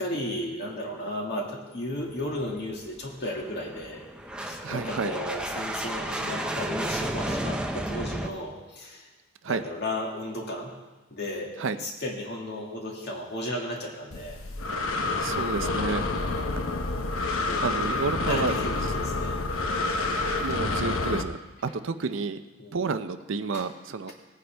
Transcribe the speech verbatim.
かりなんだろうな、まあ、夜のニュースでちょっとやるぐらいで、はいはい、当時の乱温度感で、はい、すっかり日本の報道機関は報じなくなっちゃったんで、そうですね。あのヨーロッパはもうずっとですね。あと特にポーランドって今その